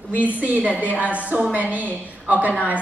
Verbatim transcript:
We see that there are so many organized